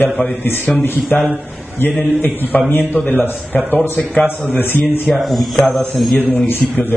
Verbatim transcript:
de alfabetización digital y en el equipamiento de las catorce casas de ciencia ubicadas en diez municipios de